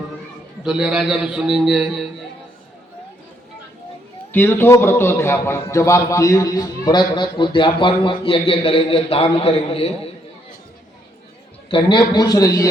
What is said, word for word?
दुल्हे राजा भी सुनेंगे। तीर्थो व्रतोद्यापन, जब आप तीर्थ व्रत उद्यापन यज्ञ करेंगे, दान करेंगे, कन्या पूछ रही है